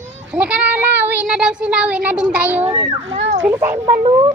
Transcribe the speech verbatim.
Halika na, uwi na daw sila. Uwi na din tayo. Bili tayong balon.